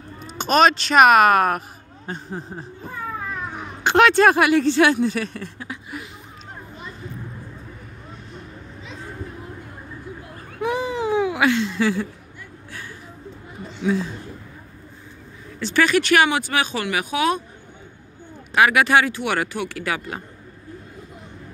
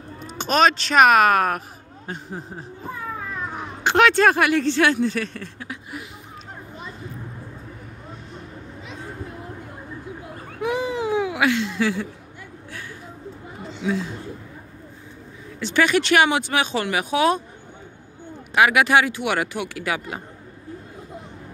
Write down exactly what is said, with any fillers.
Qochaq. Qochaq Aleksandr. ეს ფეხით შეამოწმე ხოლმე, ხო? კარგად არის თუ არა თოკი დაბლა.